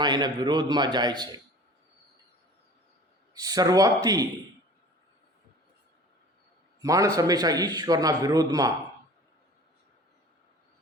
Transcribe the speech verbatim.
એના વિરોધમાં જાય છે. શરૂઆતથી માણસ હંમેશા ઈશ્વરના વિરોધમાં